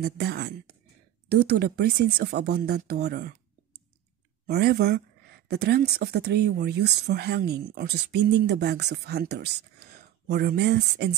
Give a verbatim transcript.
na daan due to the presence of abundant water. Moreover, the trunks of the tree were used for hanging or suspending the bags of hunters, water males, and